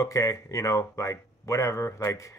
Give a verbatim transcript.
okay, you know, like, whatever, like,